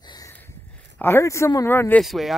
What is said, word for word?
I heard someone run this way.